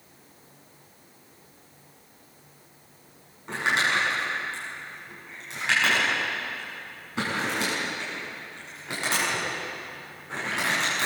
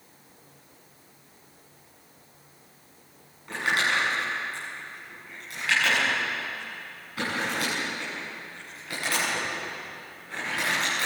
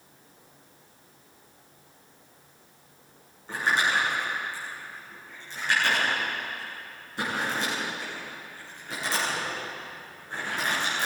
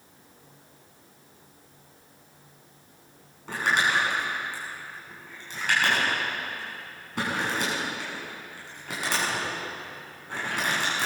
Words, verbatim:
(no speech)